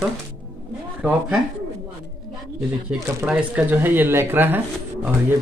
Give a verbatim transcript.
Top है। ये देखिए कपड़ा इसका जो है ये लेकरा है और ये